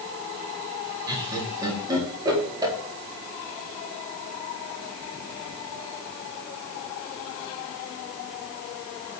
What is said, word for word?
(no speech)